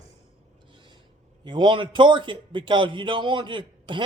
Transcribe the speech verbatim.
You want to torque it because you don't want to just